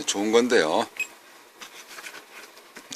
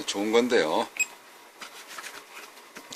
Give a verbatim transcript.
좋은 건데요.